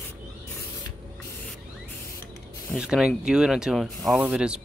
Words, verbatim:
I'm just gonna do it until all of it is